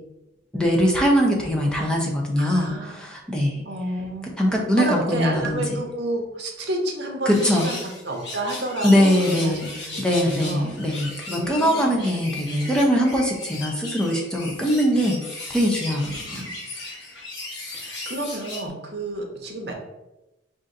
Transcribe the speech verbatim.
뇌를 사용하는 게 되게 많이 달라지거든요. 아. 네. 어. 그 잠깐 눈을 감고 있는다든지. 눈을 뜨고 스트레칭 한 번 그쵸. 시간밖에 없다 하더라고요. 네. 네네. 네. 그건 끊어가는 게 되게 흐름을 한 번씩 제가 스스로 의식적으로 끊는 게 되게 중요하거든요. 그러면 그 지금